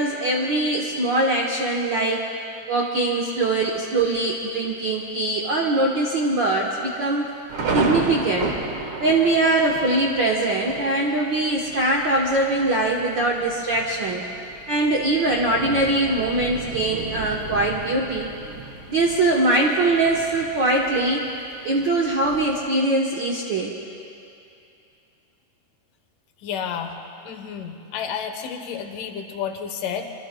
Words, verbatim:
Every small action like walking slowly, slowly drinking tea, or noticing birds become significant when we are fully present and we start observing life without distraction, and even ordinary moments gain uh, quiet beauty. This uh, mindfulness quietly improves how we experience each day. Yeah, hmm I, I absolutely agree with what you said.